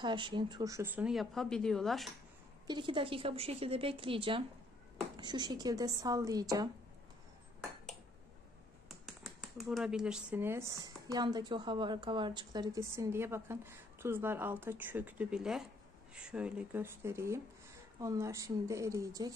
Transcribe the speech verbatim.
her şeyin turşusunu yapabiliyorlar. bir iki dakika bu şekilde bekleyeceğim. Şu şekilde sallayacağım. Vurabilirsiniz. Yandaki o hava kavarcıkları gitsin diye. Bakın tuzlar alta çöktü bile. Şöyle göstereyim. Onlar şimdi eriyecek.